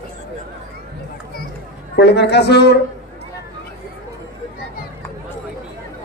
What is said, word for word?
Por el caso